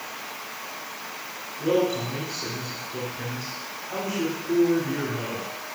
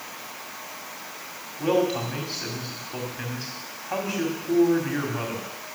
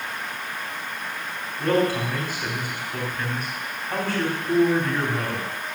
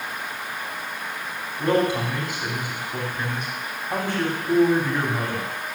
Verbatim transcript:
Low tummy sickness is called hence. How much is poor dear mother?